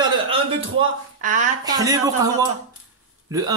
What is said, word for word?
Le un, deux, trois. Attends, attends, attends, attends. Le un.